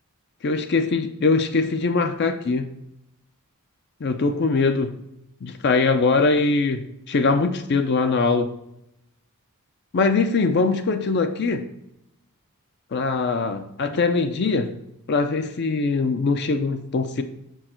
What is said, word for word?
Que eu esqueci, eu esqueci de marcar aqui. Eu tô com medo de sair agora e chegar muito cedo lá na aula. Mas enfim, vamos continuar aqui para até meio-dia para ver se não chego tão cedo.